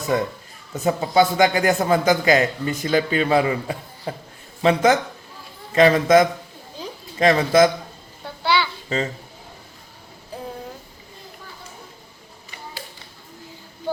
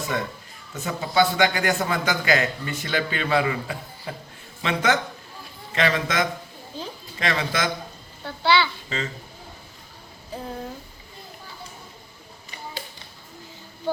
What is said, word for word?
असं तसं पप्पा सुद्धा कधी असं म्हणतात काय मिशीला पीळ मारून म्हणतात काय म्हणतात काय म्हणतात पप्पा